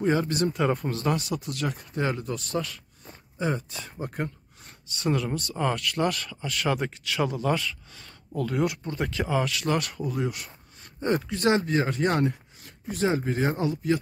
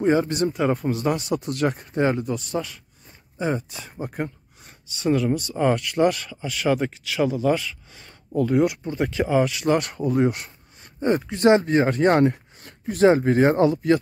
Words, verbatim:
Bu yer bizim tarafımızdan satılacak değerli dostlar. Evet, bakın sınırımız ağaçlar, aşağıdaki çalılar oluyor, buradaki ağaçlar oluyor. Evet, güzel bir yer, yani güzel bir yer, alıp yat